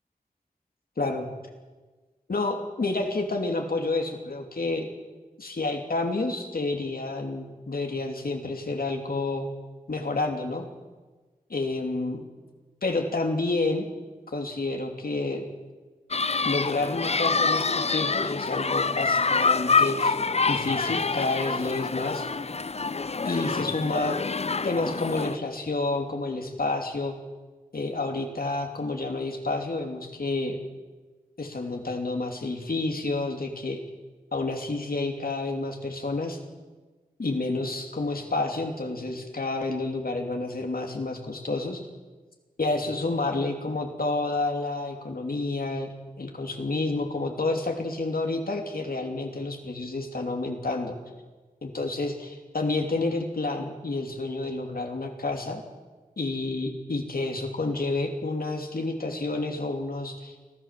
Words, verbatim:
claro. No, mira que también apoyo eso. Creo que si hay cambios, deberían, deberían siempre ser algo mejorando, ¿no? Em, pero también considero que lograr una casa en estos tiempos es algo bastante difícil, cada vez lo es más, y se suma temas como la inflación, como el espacio. Eh, ahorita, como ya no hay espacio, vemos que están montando más edificios, de que aún así sí hay cada vez más personas y menos como espacio, entonces cada vez los lugares van a ser más y más costosos. Y a eso sumarle como toda la economía, el consumismo, como todo está creciendo ahorita, que realmente los precios están aumentando. Entonces, también tener el plan y el sueño de lograr una casa y, y que eso conlleve unas limitaciones o unos